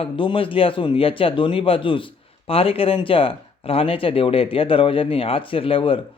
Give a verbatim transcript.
दुमजली असून याच्या दोन्ही बाजूस पहारेकऱ्यांच्या राहण्याच्या देवड्या आहेत. या दरवाजांनी आत शिरल्यावर